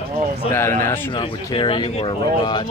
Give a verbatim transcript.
that an astronaut would carry or a robot.